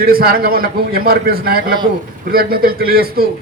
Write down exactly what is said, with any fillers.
సారంగమన్నకు ఎంఆర్పిఎస్ నాయకులకు కృతజ్ఞతలు తెలియజేస్తూ